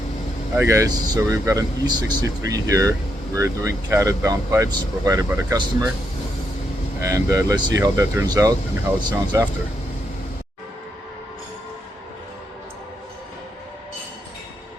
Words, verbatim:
Hi guys, so we've got an E sixty-three here. We're doing catted downpipes provided by the customer, and uh, let's see how that turns out and how it sounds after.